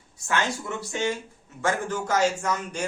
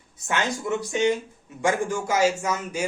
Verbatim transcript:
science group से वर्ग दो का एग्जाम दे